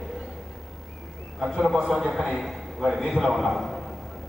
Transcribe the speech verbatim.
ఖర్చుల కోసం చెప్పని వారి వీధిలో ఉన్నారు.